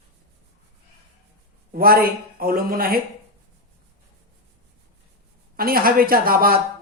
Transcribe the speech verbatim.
वारे अवलंबून आहेत आणि हवेच्या दाबात